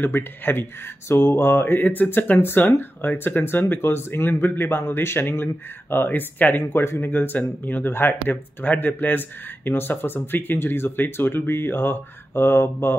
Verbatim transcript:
a bit heavy. So uh, it's it's a concern. Uh, it's a concern because England will play Bangladesh, and England uh, is carrying quite a few niggles, and you know they've had they've, they've had their players you know suffer some freak injuries of late. So it will be uh, uh,